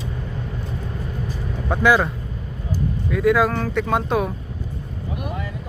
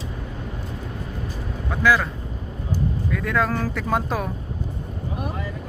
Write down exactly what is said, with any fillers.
Partner, pwede lang tikman to.